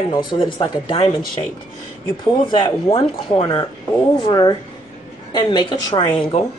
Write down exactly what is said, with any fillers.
so that it's like a diamond shaped. You pull that one corner over and make a triangle.